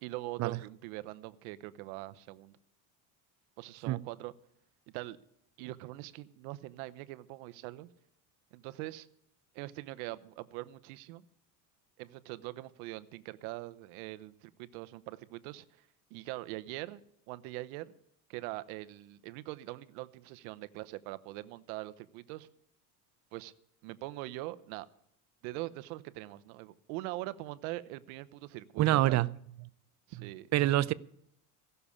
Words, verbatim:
Y luego otro, Vale. un pibe random que creo que va segundo. O sea, somos Hmm. cuatro y tal. Y los cabrones que no hacen nada. Y mira que me pongo a avisarlos. Entonces, hemos tenido que ap- apurar muchísimo. Hemos hecho todo lo que hemos podido en Tinkercad, el circuito, son un par de circuitos. Y claro, y ayer, o antes de ayer, que era el, el único, di- la, única, la última sesión de clase para poder montar los circuitos, pues me pongo yo, nada, de dos, de solos que tenemos, ¿no? Una hora para montar el primer puto circuito, Una tal. hora. Sí. Pero los